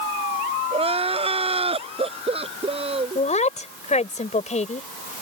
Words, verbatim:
What? Cried Simple Katie.